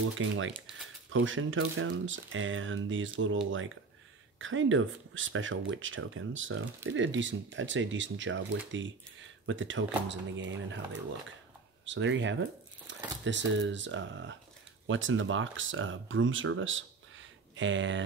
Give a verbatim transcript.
looking like potion tokens and these little like kind of special witch tokens. So they did a decent, I'd say a decent job with the with the tokens in the game and how they look. So there you have it. This is uh, what's in the box uh, broom service, and